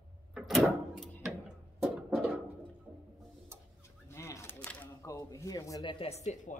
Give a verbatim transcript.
Now we're gonna go over here and we'll let that sit for